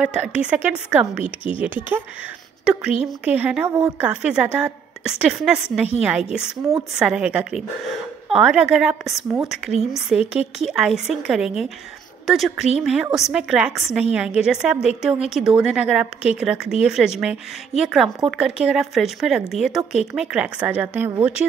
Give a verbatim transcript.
और thirty seconds कम beat कीजिए, ठीक है। तो क्रीम के है ना वो काफ़ी ज़्यादा स्टिफनेस नहीं आएगी, स्मूथ सा रहेगा क्रीम। और अगर आप स्मूथ क्रीम से केक की आइसिंग करेंगे तो जो क्रीम है उसमें क्रैक्स नहीं आएंगे। जैसे आप देखते होंगे कि दो दिन अगर आप केक रख दिए फ्रिज में, ये क्रम कोट करके अगर आप फ्रिज में रख दिए तो केक में क्रैक्स आ जाते हैं, वो चीज़